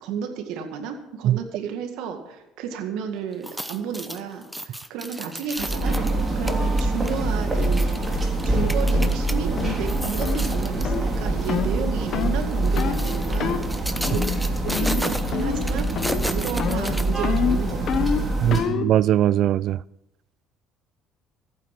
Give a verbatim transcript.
건너뛰기라고 하나? 건너뛰기를 해서 그 장면을 안 보는 거야. 그러면 나중에 가서는 그러면 중요한 이 줄거리 핵심이 내가 건너뛴 장면이 있으니까 이 내용이 워낙 공부를 하시니까 하지만 이거가 굉장히 좋은 것 같아. 음, 맞아, 맞아, 맞아.